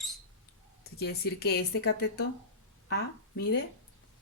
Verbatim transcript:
Esto quiere decir que este cateto A mide